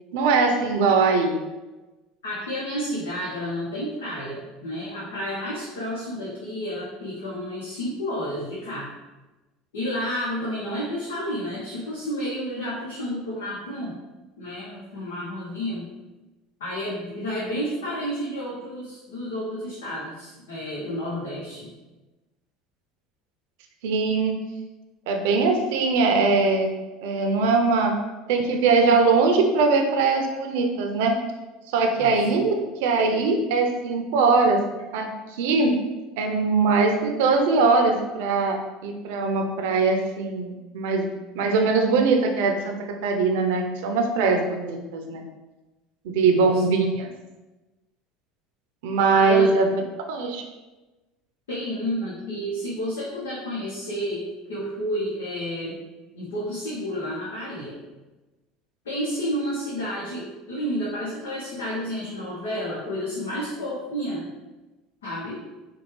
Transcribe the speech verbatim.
Não é assim igual aí. Aqui a minha cidade, ela não tem praia, né, a praia mais próxima daqui, ela fica umas cinco horas de carro. E lá a água também não é cristalina, é tipo assim, meio já puxando para o marrom, né, assim, um marronzinho. Aí é já é bem diferente de outros dos outros estados, eh, do nordeste. Sim, é bem assim, é, é, não é uma. Tem que viajar longe para ver praias bonitas, né? Só que aí, Isso. que aí é cinco horas. Aqui é mais de doze horas para ir para uma praia assim, mais, mais ou menos bonita, que é a de Santa Catarina, né? Que são umas praias bonitas, né? De Isso. bombinhas. Mas Agora é bem longe. tem uma que, se você puder conhecer, que eu fui, eh, em Porto Seguro, lá na Bahia. Pense numa cidade linda, parece aquela cidadezinha de novela, coisa assim mais fofinha, sabe?